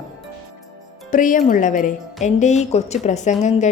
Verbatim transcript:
പ്രിയമുള്ളവരെ, എൻ്റെ ഈ കൊച്ചു പ്രസംഗം